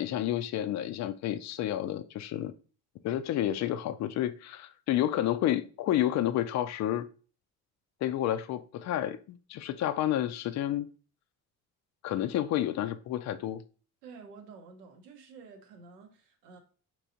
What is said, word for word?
一项优先的，一项可以次要的，就是我觉得这个也是一个好处，就就有可能会会有可能会超时，对于我来说不太，就是加班的时间可能性会有，但是不会太多。对，我懂，我懂，就是可能。